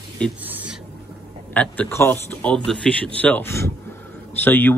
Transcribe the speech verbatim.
it's at the cost of the fish itself. So you